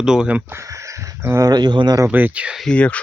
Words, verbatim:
довгим його наробити. І якщо